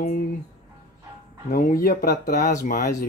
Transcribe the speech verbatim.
não, não ia para trás mais.